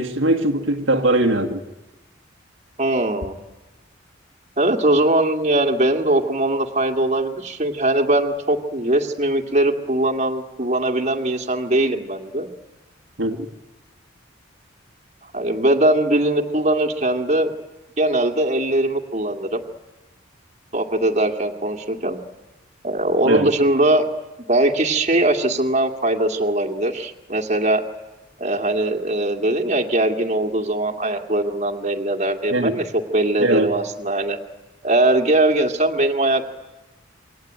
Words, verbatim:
geliştirmek için bu tür kitaplara yöneldim. Hmm. Evet, o zaman yani benim de okumamda fayda olabilir. Çünkü hani ben çok jest mimikleri kullanan, kullanabilen bir insan değilim ben de. Hı hı. Hani beden dilini kullanırken de genelde ellerimi kullanırım. Sohbet ederken, konuşurken. Ee, onun evet. dışında belki şey açısından faydası olabilir. Mesela e, hani e, dedin ya, gergin olduğu zaman ayaklarından belli eder diye. Evet. Ben de çok belli ederim evet. aslında. Hani eğer gerginsem benim ayak